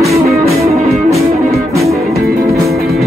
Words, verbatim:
(no speech)